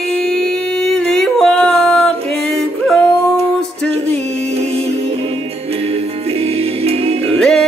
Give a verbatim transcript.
Daily walking close to thee.